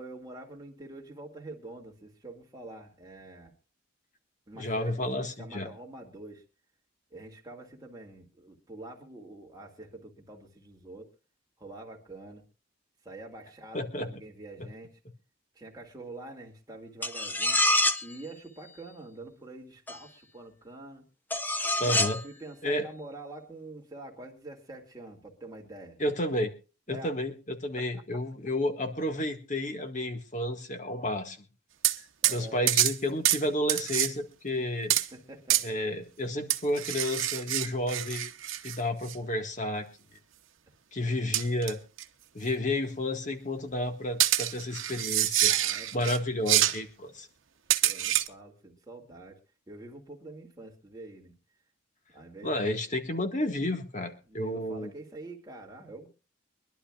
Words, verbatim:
Eu morava no interior de Volta Redonda, não sei se você já ouviu falar. É uma Já ouvi falar cidadezinha assim, chamada já. Roma dois. E a gente ficava assim também, pulava o- a cerca do quintal do sítio dos outros, rolava a cana, saía abaixado para ninguém ver a gente. Tinha cachorro lá, né? A gente tava aí devagarzinho e ia chupar cana, andando por aí descalço, chupando cana. Eu Aham. fui pensar em É, namorar lá com, sei lá, quase dezessete anos, para ter uma ideia. eu também, eu É, também, eu também. Eu, eu aproveitei a minha infância ao máximo. Meus pais dizem que eu não tive adolescência porque é, eu sempre fui uma criança e um jovem que dava para conversar, que, que vivia, vivia a infância enquanto dava para ter essa experiência ah, é bom. maravilhosa que é a infância. Pô, nem falo, sinto saudade. Eu vivo um pouco da minha infância, tu vê aí, né? Ao invés Não, a de. gente tem que manter vivo, cara. Nego fala que Eu, é isso aí, cara. Ah, eu.